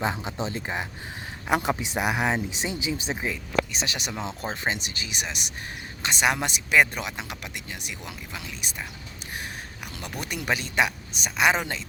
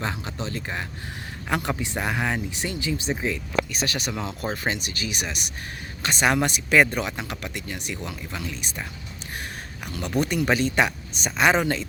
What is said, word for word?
Bahang Katolika ang kapistahan ni Saint James the Great. Isa siya sa mga core friends si Jesus, kasama si Pedro at ang kapatid niya si Juan Evangelista. Ang mabuting balita sa araw na ito